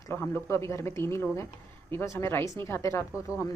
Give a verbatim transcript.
मतलब हम लोग तो अभी घर में तीन ही लोग हैं, बिकॉज हमें राइस नहीं खाते रात को, तो हम